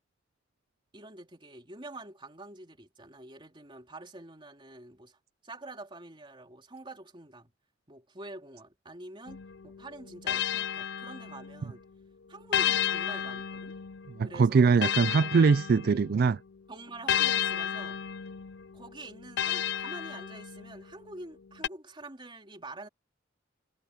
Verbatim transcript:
이런 데 되게 유명한 관광지들이 있잖아. 예를 들면 바르셀로나는 뭐 사- 사그라다 파밀리아라고 성가족 성당, 뭐 구엘공원, 아니면 뭐 파리는 진짜 에펠탑 그런 데 가면 한국인들이 정말 많거든. 아, 거기가 그래서 약간 핫플레이스들이구나. 정말 핫플레이스라서 거기에 있는 사람 가만히 앉아 있으면 한국인 한국 사람들이 말하는